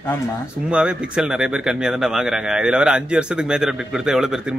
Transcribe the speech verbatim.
ஆமா சும்மாவே பிக்சல் நிறைய பேர் கம்மியா தான் வாங்குறாங்க. இதுல வர அஞ்சு வருஷத்துக்கு மேஜர் அப்டேட் கொடுத்தா எவ்வளவு பேர் திரும்ப